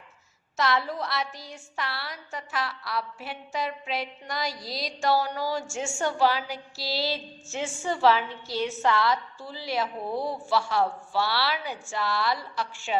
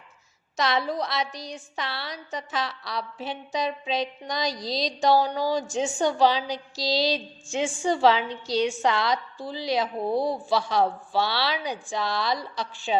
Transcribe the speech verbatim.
तालु आदि स्थान तथा आभ्यंतर प्रयत्न, ये दोनों जिस वर्ण के जिस वर्ण के साथ तुल्य हो वह वर्ण जाल अक्षर